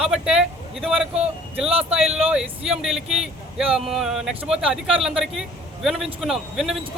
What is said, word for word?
కాబట్టి ఇదివరకు జిల్లా స్థాయిలో ఎస్సీఎండీలకి నెక్స్ట్ పోతే అధికారులందరికీ విన్నవించుకున్నాం విన్నవించుకు